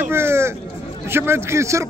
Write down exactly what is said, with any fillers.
Je maîtrise